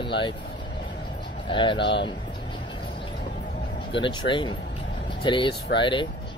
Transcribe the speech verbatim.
in life, and um, gonna train. Today is Friday,